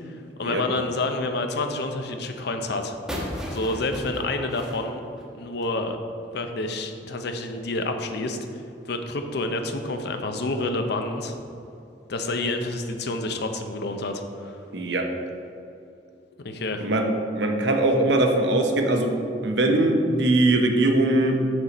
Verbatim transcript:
Und wenn man dann, sagen wir mal, zwanzig unterschiedliche Coins hat, so selbst wenn eine davon nur wirklich tatsächlich einen Deal abschließt, wird Krypto in der Zukunft einfach so relevant, dass da die Investition sich trotzdem gelohnt hat. Ja. Okay. Man, man kann auch immer davon ausgehen, also wenn die Regierung